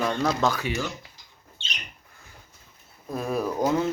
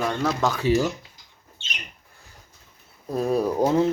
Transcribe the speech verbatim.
bakıyor. Ee, onun